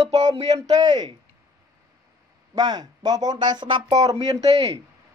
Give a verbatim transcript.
po miên tê bà bong bóng đai sắp po miên tê